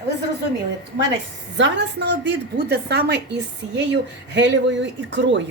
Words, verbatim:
Ви зрозуміли, у мене зараз на обід буде саме із цією гелевою ікрою.